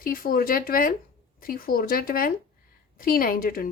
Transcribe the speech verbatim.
three four ja twelve, three four ja twelve, three nine ja twenty.